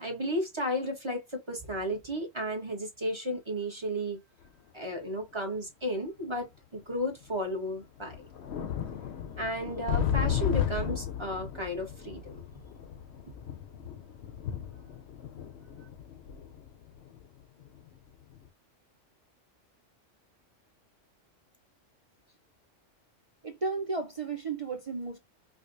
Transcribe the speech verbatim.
I believe style reflects a personality, and hesitation initially, uh, you know, comes in, but growth follow by, and uh, fashion becomes a kind of freedom. It turned the observation towards emotion.